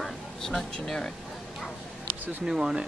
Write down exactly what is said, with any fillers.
It's not generic. This is new on it.